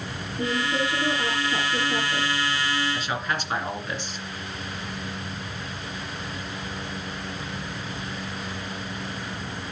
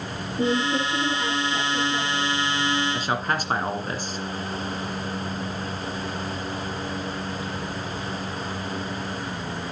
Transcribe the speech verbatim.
The insatiable aspect of Frederick. I shall pass by all this.